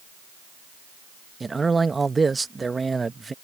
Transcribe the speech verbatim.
And underlying all this, they ran a